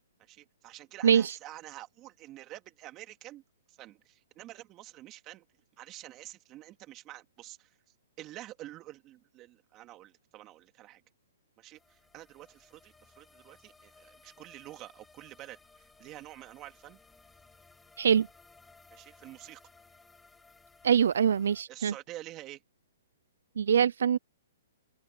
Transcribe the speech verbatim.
ماشي، فعشان كده انا ماشي. هس... انا هقول ان الراب الامريكان فن، انما الراب المصري مش فن. معلش انا اسف، لان انت مش مع، بص، الله ال... ال... ال... انا اقول لك، طب انا اقول لك على حاجه. ماشي، انا دلوقتي افرضي افرضي دلوقتي آه، مش كل لغه او كل بلد ليها نوع من انواع الفن. حلو. ماشي، في الموسيقى ايوه ايوه ماشي ها. السعوديه ليها ايه؟ اللي هي الفن